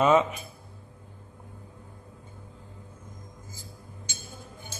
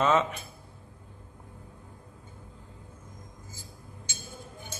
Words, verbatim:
हाँ